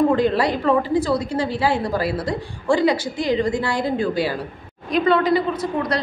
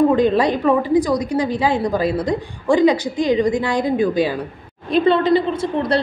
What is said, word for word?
കൂടിയുള്ള ഈ പ്ലോട്ടിന് ചോദിക്കുന്ന വില എന്ന് പറയുന്നത് ഒരു ലക്ഷത്തി എഴുപതിനായിരം രൂപയാണ്. ഈ പ്ലോട്ടിനെ കുറിച്ച് കൂടുതൽ